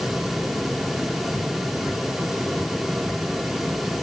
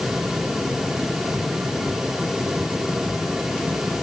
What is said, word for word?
(no speech)